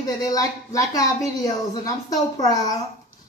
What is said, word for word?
that they like like our videos, and I'm so proud.